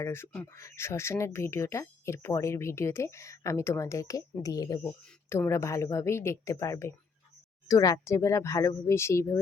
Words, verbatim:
আর শ্মশানের ভিডিওটা এর পরের ভিডিওতে আমি তোমাদেরকে দিয়ে দেব, তোমরা ভালোভাবেই দেখতে পারবে। তো রাত্রেবেলা ভালোভাবেই সেইভাবে